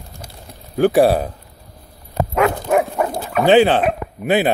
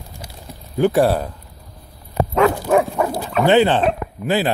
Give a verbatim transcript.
Luca. Nena. Nena.